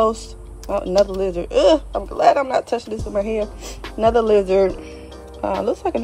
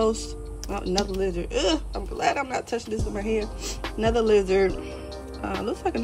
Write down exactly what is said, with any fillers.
Oh, another lizard. Ugh, I'm glad I'm not touching this with my hand. Another lizard. Uh, looks like a